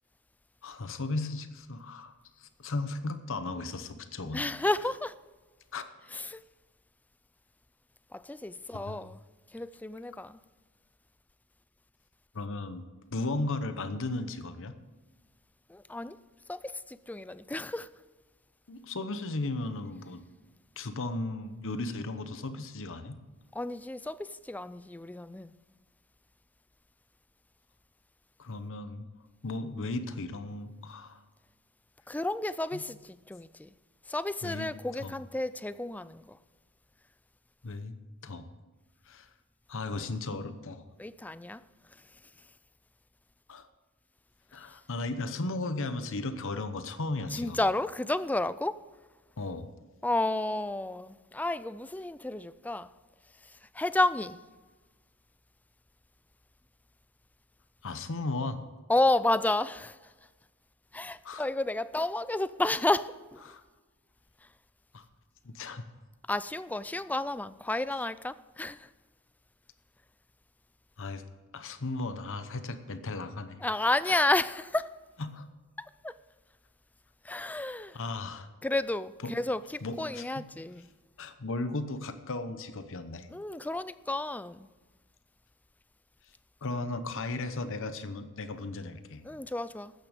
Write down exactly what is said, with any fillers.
아, 서비스 직사. 아, 상- 생각도 안 하고 있었어, 그쪽은. 맞출 수 있어. 아, 계속 질문해봐. 그러면 무언가를 만드는 직업이야? 응? 아니? 서비스 직종이라니까. 서비스직이면은 뭐 주방 요리사 이런 것도 서비스직 아니야? 아니지, 서비스직 아니지, 요리사는. 그러면 뭐 웨이터 이런 그런 게 서비스 직종이지. 서비스를 웨이터 고객한테 제공하는 거. 웨이터 아 이거 진짜 어렵다. 웨이터 아니야? 아나 나 스무고개 하면서 이렇게 어려운 거 처음이야 지금. 진짜로? 그 정도라고? 어 어, 아, 이거 무슨 힌트를 줄까? 혜정이. 아 승무원. 어, 맞아. 어, 이거 내가 떠먹여줬다. 진짜 아, 쉬운 거, 쉬운 거 하나만. 과일 하나 할까? 아, 아 승무원 아 살짝 멘탈 나가네. 아, 아니야. 아 그래도 뭐, 계속 뭐, 킵고잉 해야지. 멀고도 가까운 직업이었네. 음, 그러니까. 그러면 과일에서 내가 질문 내가 문제 낼게. 음, 좋아, 좋아.